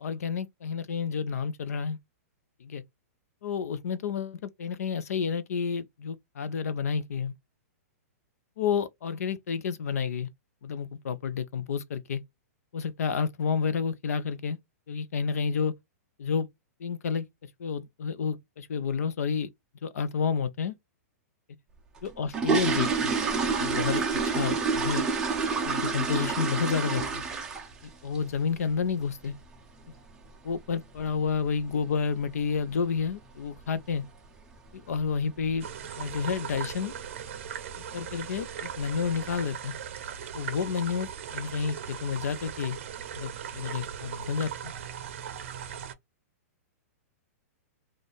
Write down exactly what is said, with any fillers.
Organic कहीं न कहीं जो नाम चल रहा है, ठीक है? तो उसमें तो मतलब कहीं न कहीं ऐसा ही है ना कि जो खाद वगैरह बनाई गई है, वो ऑर्गेनिक तरीके से बनाई गई है। मतलब उनको प्रॉपर डिकम्पोज़ करके, हो सकता है अर्थवॉर्म वगैरह को खिला करके, क्योंकि कहीं न कहीं जो जो पिंक कलर के कछुए होते हैं, वो कछुए बोल रहा हूँ सॉरी, जो अर्थवॉर्म होते हैं, ठीक है? जो ऑस्ट्रेलियन ब्रीड के, वो बहुत अच्छा जो डिकम्पोज़िशन बहुत ज़्यादा करते हैं, ठीक? और वो ज़मीन के अंदर नहीं घुसते, ठीक? वो ऊपर पड़ा हुआ वही गोबर मटीरियल जो भी है, वो खाते हैं, ठीक? और वहीं पे ही अपना जो है डाइजेशन कर कर के एक मैन्योर निकाल देते हैं। तो वो मैन्योर कहीं न कहीं खेतों में जा कर के मतलब कहीं न कहीं खाद बन जाता है।